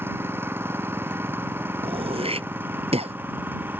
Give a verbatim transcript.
(no speech)